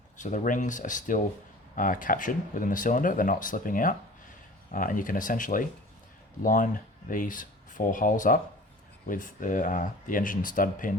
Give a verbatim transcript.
So the rings are still uh, captured within the cylinder, they're not slipping out. Uh, and you can essentially line these four holes up with the, uh, the engine stud pin